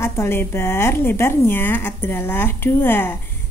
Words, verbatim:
atau lebar, lebarnya adalah dua.